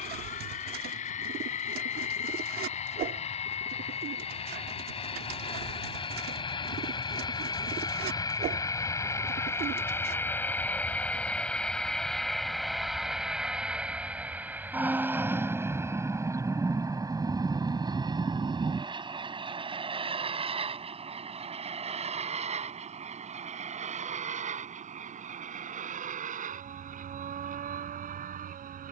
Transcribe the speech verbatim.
(no speech)